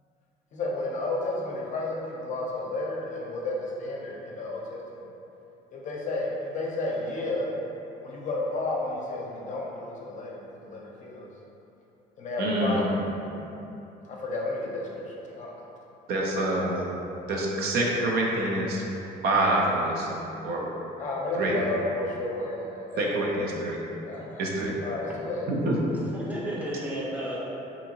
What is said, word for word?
He's like, well, in the Old Testament, did Christ have to keep the law to the letter? And was that the standard in the Old Testament? If they say, if they say, yeah, when you go to Paul, when he says we don't do it to the letter because the letter kills, and they have a problem. I forgot. Let me get that scripture. That's uh, that's Second Corinthians five, I'm guessing, or uh, three. Second Corinthians three. It's three. Man, no.